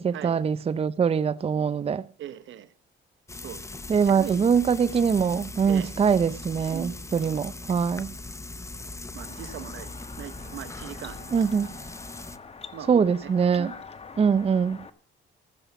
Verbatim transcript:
けはい。たりする距離だと思うので。ええ、ええ、そうですで、まあ、やっぱね。文化的にも、うん、ええ、近いですね。距離も。はい。まあ時差もない、ないっていうか、まあいちじかんありますから、うんうん。まあほそうでぼね、すね。うんうん。